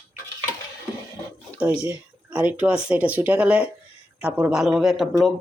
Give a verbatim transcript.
ওই যে আর একটু আছে, এটা ছুটে গেলে তারপর ভালোভাবে একটা ব্লক